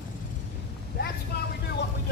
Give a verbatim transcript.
That's why we do what we do.